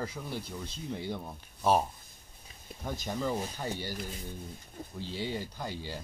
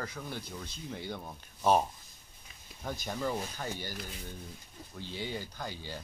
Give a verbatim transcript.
生的九十七枚的嘛。哦。他前面我太爷的，我爷爷太爷。